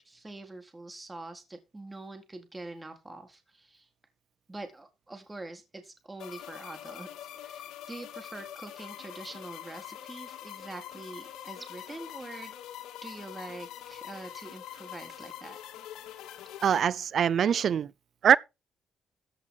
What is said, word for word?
flavorful sauce that no one could get enough of. But o- of course, it's only for adults. Do you prefer cooking traditional recipes exactly as written, or do you like uh, to improvise like that? Uh, as I mentioned